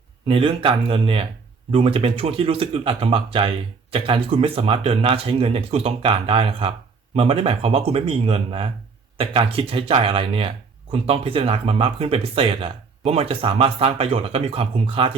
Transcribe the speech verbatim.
ในเรื่องการเงินเนี่ยดูมันจะเป็นช่วงที่รู้สึกอึดอัดลำบากใจจากการที่คุณไม่สามารถเดินหน้าใช้เงินอย่างที่คุณต้องการได้นะครับมันไม่ได้หมายความว่าคุณไม่มีเงินนะแต่การคิดใช้จ่ายอะไรเนี่ยคุณต้องพิจารณามันมากขึ้นเป็นพิเศษอะว่ามันจะสามารถสร้างประโยชน์แล้วก็มีความคุ้มค่า